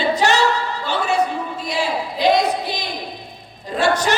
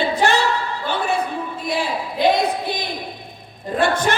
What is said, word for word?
जब कांग्रेस लूटती है देश की रक्षा